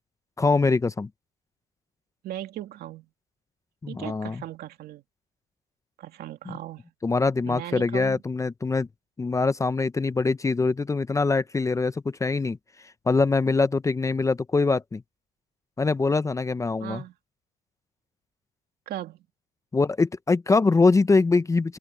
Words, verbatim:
खाओ मेरी कसम। मैं क्यों खाऊं? ये क्या हाँ। कसम कसम? कसम खाओ। तुम्हारा दिमाग मैं फिर नहीं गया है, खाऊंगी। तुमने तुमने तुम्हारे सामने इतनी बड़ी चीज हो रही थी, तुम इतना लाइटली ले रहे हो, ऐसा कुछ है ही नहीं। मतलब मैं मिला तो ठीक, नहीं मिला तो कोई बात नहीं। मैंने बोला था ना कि मैं आऊंगा। हाँ। कब? वो इत, आई, कब? रोज ही तो एक एक ही